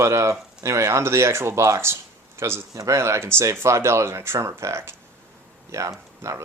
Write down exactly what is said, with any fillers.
But uh, anyway, onto the actual box, because you know, apparently I can save five dollars in a trimmer pack. Yeah, I'm not really